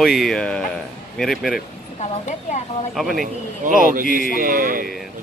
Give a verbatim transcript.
Oh iya, mirip-mirip. Suka logat ya kalau lagi apa nih? Login.